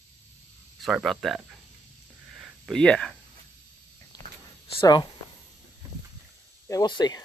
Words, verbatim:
Sorry about that. But yeah. So, yeah, we'll see.